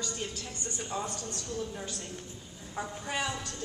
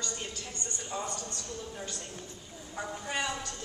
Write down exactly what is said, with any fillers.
University of Texas at Austin School of Nursing are proud to